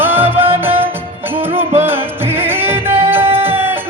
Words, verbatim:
पावन गुरु भक्ति ने